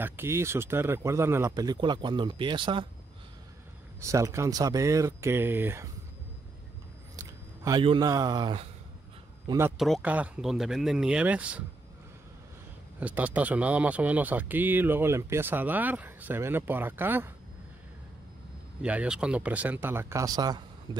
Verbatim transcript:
Aquí, si ustedes recuerdan en la película cuando empieza, se alcanza a ver que hay una una troca donde venden nieves. Está estacionada más o menos aquí, luego le empieza a dar, se viene por acá y ahí es cuando presenta la casa de